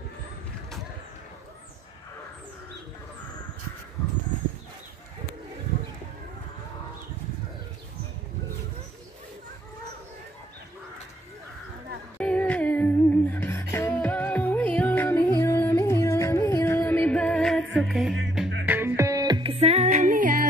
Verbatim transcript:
Okay.